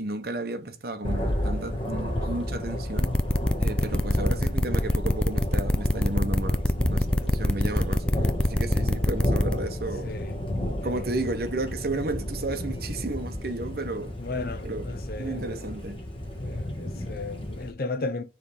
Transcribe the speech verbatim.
y nunca le había prestado como tanta, mucha atención, eh, pero pues ahora sí es un tema que poco a poco me está, me está llamando más, más la atención, me llama más. Así que sí, sí, podemos hablar de eso. Como te digo, yo creo que seguramente tú sabes muchísimo más que yo, pero, bueno, pero pues, eh, muy interesante. Pues, eh, el tema también